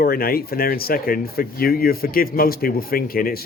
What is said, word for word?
You're in eighth and they're in second. For you, you forgive most people thinking it's